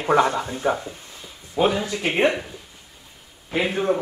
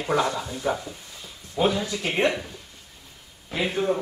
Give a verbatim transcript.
콜라 하다. 그러니까 모든 현실 계기는 밴드